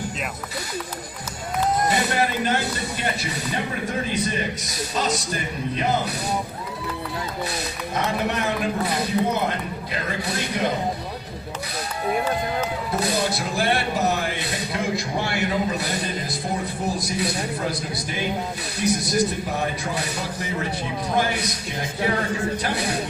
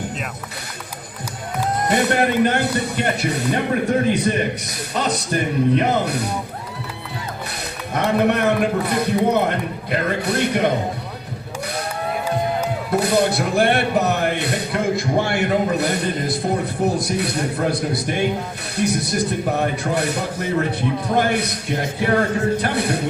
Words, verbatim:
Yeah. And batting ninth at catcher, number thirty-six, Austin Young. On the mound, number fifty-one, Eric Rico. Bulldogs are led by head coach Ryan Overland in his fourth full season at Fresno State. He's assisted by Troy Buckley, Richie Price, Jack Carricker, Tommy